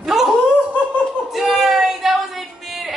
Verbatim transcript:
No! Dang, that was a mid